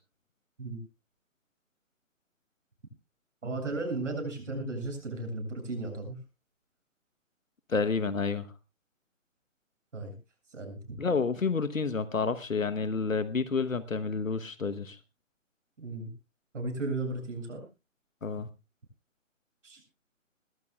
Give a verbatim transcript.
هو تقريبا المعدة مش بتعمل دايجست غير البروتين يعتبر. تقريبا ايوه. طيب اسألني. لا وفي بروتينز ما بتعرفش، يعني البي اتناشر ما بتعملوش دايجيشن. مم. هو بي اتناشر ده بروتين صح؟ اه